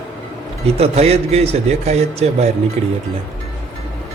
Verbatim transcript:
એ તો થઈ જ ગઈ છે, દેખાય જ છે બહાર નીકળી એટલે.